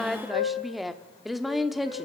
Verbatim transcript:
that I should be happy. It is my intention